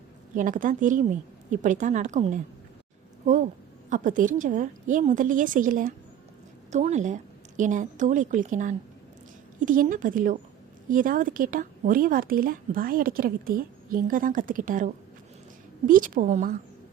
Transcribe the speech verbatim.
எனக்கு தான் தெரியுமே இப்படித்தான் நடக்கும்னு. ஓ, அப்போ தெரிஞ்சவர் ஏன் முதல்லையே செய்யலை? தோணலை என தோலை குலுக்கினான். இது என்ன பதிலோ? ஏதாவது கேட்டால் ஒரே வார்த்தையில் வாய் அடைக்கிற வித்தையை எங்கே தான் கற்றுக்கிட்டாரோ? பீச் போவோமா?